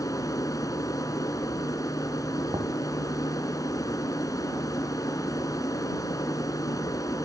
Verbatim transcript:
(no speech)